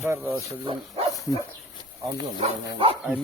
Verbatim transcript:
Her sefer amca